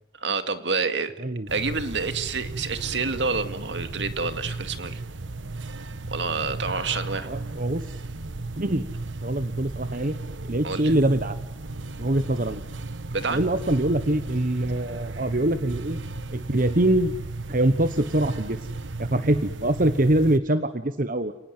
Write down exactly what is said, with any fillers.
اه طب آه، اجيب ال اتش سي اتش سي ال ده ولا المونوهيدرات ده ولا مش فاكر اسمه ايه، ولا تعرفش انواع؟ هو هو بص هقول لك بكل صراحه يعني الاتش قول لي. ال ده بدعه من وجهه نظري انا. لان بدعة. اصلا بيقول لك ايه ال- اه بيقول لك ان ايه الكرياتين هيمتص بسرعه في الجسم. يا فرحتي، واصلا الكرياتين لازم يتشبع في الجسم الاول.